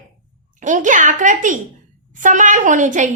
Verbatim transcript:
इनकी आकृति समान होनी चाहिए।